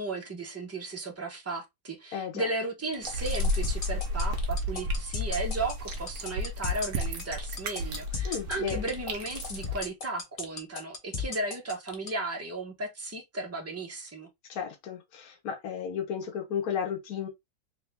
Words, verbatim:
molti di sentirsi sopraffatti. Eh, Delle routine semplici per pappa, pulizia e gioco possono aiutare a organizzarsi meglio. Mm, Anche vero. brevi momenti di qualità contano e chiedere aiuto a familiari o un pet sitter va benissimo. Certo, ma eh, io penso che comunque la routine